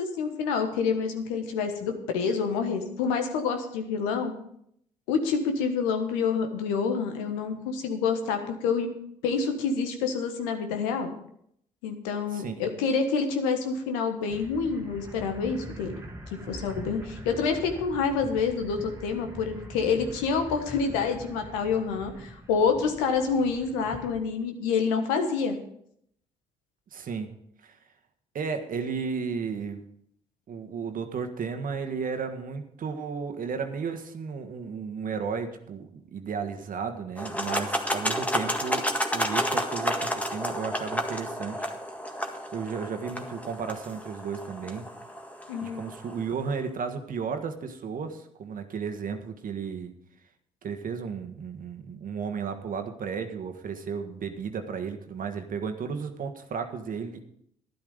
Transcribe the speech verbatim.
assim, o final. Eu queria mesmo que ele tivesse sido preso ou morresse. Por mais que eu goste de vilão, o tipo de vilão do Johan, do Johan eu não consigo gostar porque eu penso que existe pessoas assim na vida real. Então, Sim. eu queria que ele tivesse um final bem ruim. Eu esperava isso dele, que fosse algo bem ruim. Eu também fiquei com raiva às vezes do doutor Tema, porque ele tinha a oportunidade de matar o Johan, outros caras ruins lá do anime, e ele não fazia. Sim. É, ele. O, o doutor Tema, ele era muito. Ele era meio assim, um, um- um herói, tipo, idealizado, né? Mas, ao mesmo tempo, o jeito que as coisas aconteciam eu achava interessante. Eu já, eu já vi muito comparação entre os dois também. De Uhum. como se o Johan, ele traz o pior das pessoas, como naquele exemplo que ele, que ele fez um, um, um um homem lá pro lado do prédio, ofereceu bebida pra ele e tudo mais. Ele pegou em todos os pontos fracos dele